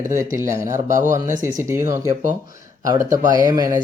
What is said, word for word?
തെറ്റില്ല. അങ്ങനെ അർബാബ് വന്ന് സി സി ടി വി നോക്കിയപ്പോൾ അവിടുത്തെ പഴയ മാനേജർ